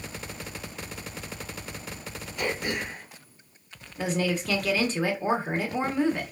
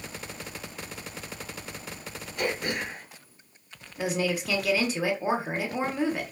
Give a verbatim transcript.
Those natives can't get into it, or hurt it, or move it.